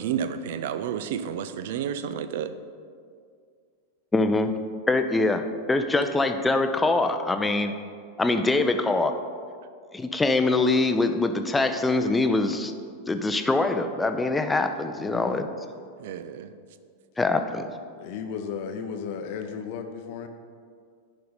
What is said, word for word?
He never panned out. Where was he, from West Virginia or something like that? Mm-hmm. Yeah, it's just like Derek Carr. I mean, I mean David Carr. He came in the league with, with the Texans, and he was it destroyed him. I mean, it happens. You know, it, yeah. it happens. He was uh, he was uh, Andrew Luck before him.